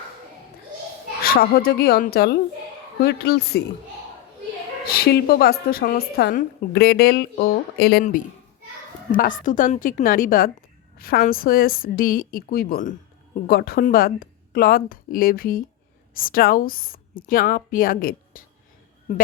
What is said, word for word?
সহযোগী অঞ্চল হুইটলসি, শিল্প বাস্তু সংস্থান গ্রেডেল ও LNB, বাস্তুতান্ত্রিক নারীবাদ ফ্রান্সোয়েস D ইকুইবন, গঠনবাদ Claude Levy Strauss, Jean পিয়াগেট।